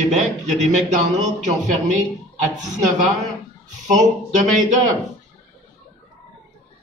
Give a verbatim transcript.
Québec, il y a des McDonald's qui ont fermé à dix-neuf heures, faute de main-d'œuvre.